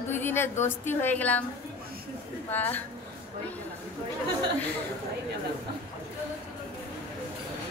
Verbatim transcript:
দুই দিনের দোস্তি হয়ে গেলাম বা